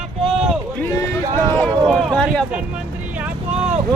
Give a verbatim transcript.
પ્રધાનમંત્રી આપો.